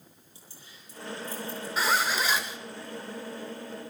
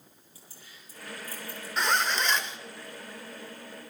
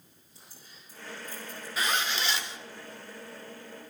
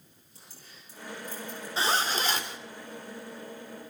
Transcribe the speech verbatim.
(no speech)